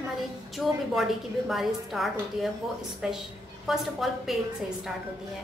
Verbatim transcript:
हमारी जो भी बॉडी की बीमारी स्टार्ट होती है वो स्पेशल फर्स्ट ऑफ ऑल पेट से स्टार्ट होती है।